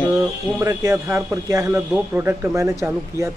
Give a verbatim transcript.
उम्र के आधार पर क्या है ना, दो प्रोडक्ट मैंने चालू किया था।